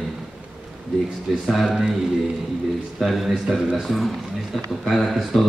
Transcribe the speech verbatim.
de expresarme y de, y de estar en esta relación, en esta tocada que es todo.